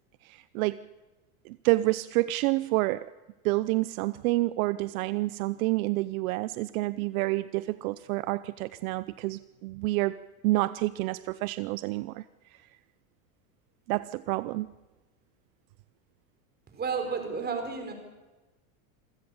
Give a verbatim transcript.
Like the restriction for building something or designing something in the U S is going to be very difficult for architects now because we are not taken as professionals anymore. That's the problem. Well, but how do you know?